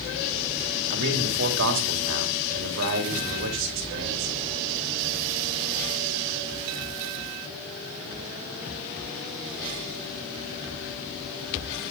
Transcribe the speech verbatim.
I'm reading the four Gospels now, and the varieties of religious experience.